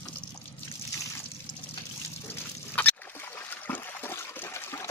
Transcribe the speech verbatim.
(no speech)